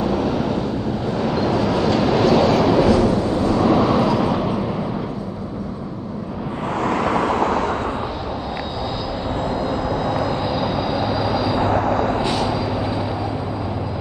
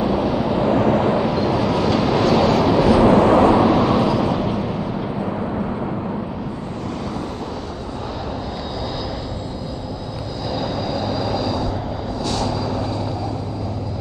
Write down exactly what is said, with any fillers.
(no speech)